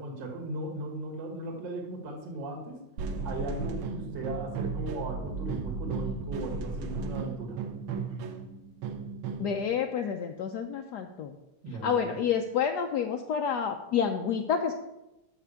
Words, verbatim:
Ponchaco no, no, no, no, no la playa como tal, sino antes, ¿hay algo que usted hacer como algo turismo ecológico o algo así en la aventura? Ve, pues ese entonces me faltó. Ah, bueno, y después nos fuimos para Piangüita, que es